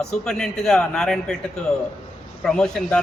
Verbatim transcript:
సూపరింటెండెంట్గా నారాయణపేటకు promotion